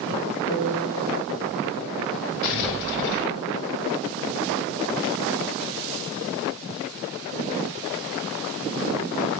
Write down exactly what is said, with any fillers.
(no speech)